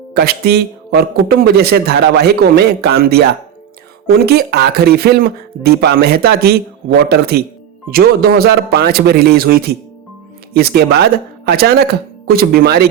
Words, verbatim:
कश्ती और कुटुंब जैसे धारावाहिकों में काम दिया। उनकी आखिरी फिल्म दीपा मेहता की वाटर थी, जो दो हज़ार पाँच में रिलीज हुई थी। इसके बाद अचानक कुछ बीमारी